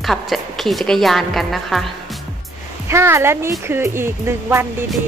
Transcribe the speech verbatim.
ขับขี่จักรยานกันนะคะค่ะและนี่คืออีกหนึ่งวันดีๆ